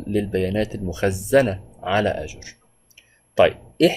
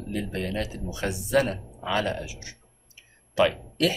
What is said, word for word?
للبيانات المخزنة على أجور. طيب إيه